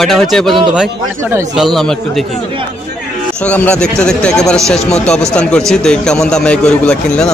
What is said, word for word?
কয়টা হচ্ছে এই পর্যন্ত ভাই? চল না আমরা একটু দেখি। দর্শক আমরা দেখতে দেখতে একেবারে শেষ মুহূর্তে অবস্থান করছি, দেখি কেমন দামে এই গরুগুলা কিনলেন।